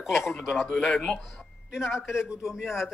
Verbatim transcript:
kula kulmi doona hadduu ilaahay idmo dhinaca kale gudoomiyaha